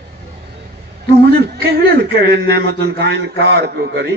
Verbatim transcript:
तू मुझे कहिड़नि कहिड़नि नेमतुनि खां इनकार पियो करी।